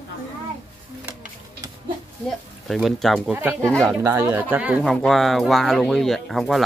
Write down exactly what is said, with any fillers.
Thì bên chồng của chắc cũng gần đây chắc cũng không có qua luôn quý vị, không có